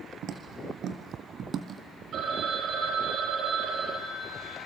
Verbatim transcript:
(no speech)